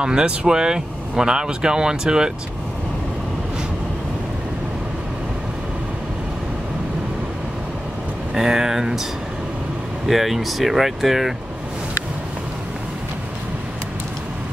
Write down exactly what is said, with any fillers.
On this way, when I was going to it, and yeah, you can see it right there.